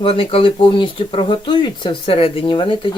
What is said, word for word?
Вони коли повністю проготуються всередині, вони тоді